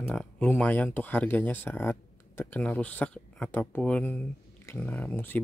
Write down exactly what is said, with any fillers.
karena lumayan untuk harganya saat terkena rusak ataupun kena musibah.